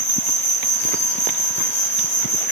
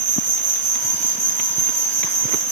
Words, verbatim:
(no speech)